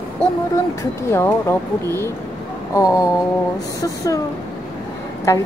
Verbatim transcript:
오늘은 드디어 러블이 어, 수술 날